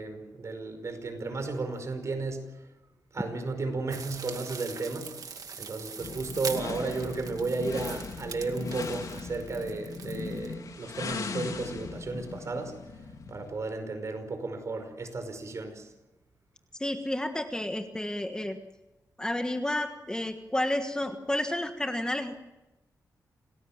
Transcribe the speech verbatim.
del, del que entre más información tienes, al mismo tiempo menos conoces del tema. Entonces, pues justo ahora yo creo que me voy a ir a, a leer un poco acerca de, de los temas históricos y votaciones pasadas para poder entender un poco mejor estas decisiones. Sí, fíjate que este, eh, averigua eh, cuáles son, cuáles son los cardenales